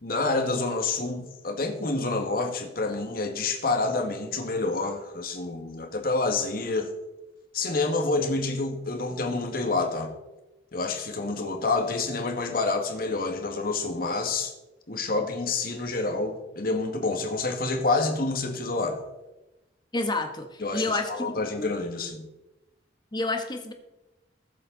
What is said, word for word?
Na área da Zona Sul, até incluindo Zona Norte, para mim é disparadamente o melhor, assim, até para lazer. Cinema, vou admitir que eu, eu não tendo muito a ir lá, tá? Eu acho que fica muito lotado. Tem cinemas mais baratos e melhores na Zona Sul, mas o shopping em si, no geral, ele é muito bom. Você consegue fazer quase tudo que você precisa lá. Exato. Eu acho E que eu isso é acho uma que, vantagem grande, assim. e eu acho que esse